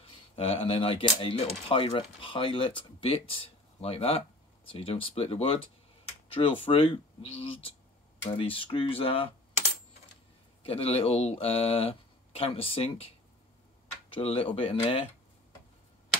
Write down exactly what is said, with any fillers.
Uh, and then I get a little pilot, pilot bit like that, so you don't split the wood. Drill through where these screws are. Get a little uh, countersink. Drill a little bit in there.